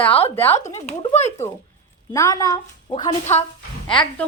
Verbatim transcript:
দাও দাও, তুমি গুড বয় তো। না না, ওখানে থাক, একদম